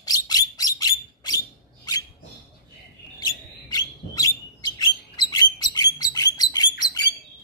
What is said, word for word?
(no speech)